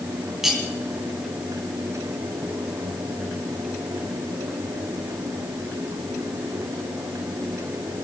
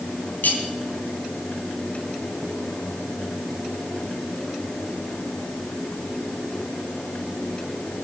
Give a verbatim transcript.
(no speech)